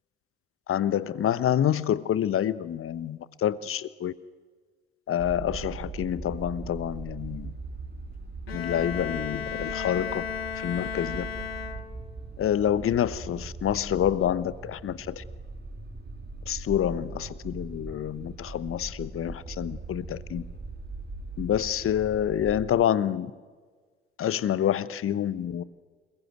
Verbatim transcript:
عندك ما إحنا هنشكر كل اللعيبة ما يعني ما اخترتش إكوي آآ أشرف حكيمي طبعًا، طبعًا يعني من اللعيبة ال الخارقة في المركز ده. آآ لو جينا في في مصر برضه عندك أحمد فتحي، أسطورة من أساطير منتخب مصر، إبراهيم حسن بكل تأكيد. بس آه، يعني طبعًا أجمل واحد فيهم